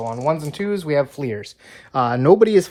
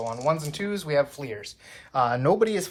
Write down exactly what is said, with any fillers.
On ones and twos, we have Fleers. Uh, nobody is